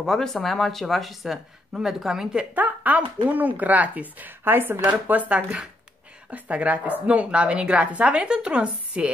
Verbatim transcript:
Probabil să mai am altceva și să nu mi-aduc aminte. Da, am unul gratis. Hai să vi-l arăt pe ăsta. Ăsta gratis. Nu, n-a venit gratis. A venit într-un set.